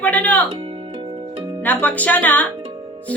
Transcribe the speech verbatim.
పడను, నా పక్షాన